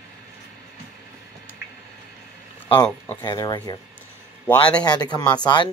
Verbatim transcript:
Oh, okay, they're right here. Why they had to come outside